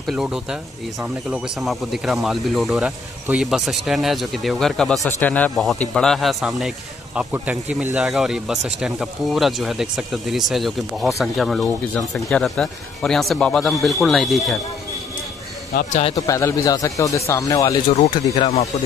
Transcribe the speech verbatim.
पे लोड होता है। ये सामने के लोकेशन में आपको दिख रहा है, माल भी लोड हो रहा है। तो ये बस स्टैंड है जो कि देवघर का बस स्टैंड है, बहुत ही बड़ा है। सामने एक आपको टंकी मिल जाएगा और ये बस स्टैंड का पूरा जो है देख सकते हो दृश्य है, जो कि बहुत संख्या में लोगों की जनसंख्या रहता है। और यहाँ से बाबाधाम बिल्कुल नज़दीक है, आप चाहे तो पैदल भी जा सकते हो। सामने वाले जो रूट दिख रहा है हम आपको